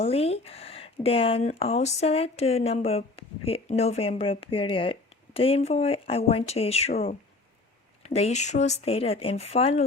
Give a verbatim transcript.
Then I'll select the number November period. The invoice I want to issue. The issue stated, and finally